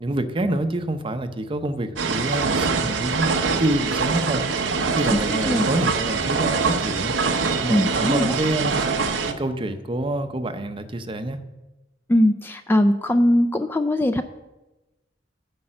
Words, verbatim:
những việc khác nữa chứ không phải là chỉ có công việc để, a, chi cuộc sống thôi. Khi mà mình, à, có Ừm. những cái thứ đó nói chuyện á. Ừm, Ừm, cảm đúng ơn rồi. cái, a, cái câu chuyện của của bạn đã chia sẻ nhá. Ừm, ờm, không cũng không có gì đâu.